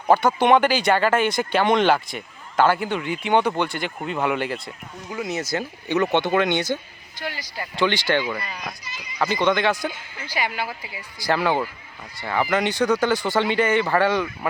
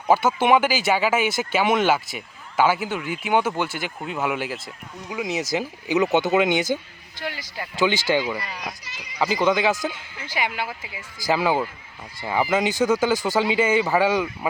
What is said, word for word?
অর্থাৎ তোমাদের এই জায়গাটায় এসে কেমন লাগছে, তারা কিন্তু রীতিমতো বলছে যে খুবই ভালো লেগেছে। ফুলগুলো নিয়েছেন, এগুলো কত করে নিয়েছে? চল্লিশ টাকা। চল্লিশ টাকা করে। আচ্ছা, আপনি কোথা থেকে আসছেন? আমি শ্যামনগর থেকে এসেছি। শ্যামনগর, আচ্ছা। আপনার নিশ্চয়ই তো তাহলে সোশ্যাল মিডিয়ায় ভাইরাল